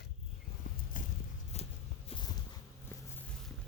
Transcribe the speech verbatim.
(no speech)